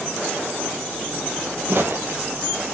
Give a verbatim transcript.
(no speech)